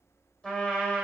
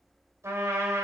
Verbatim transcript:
(no speech)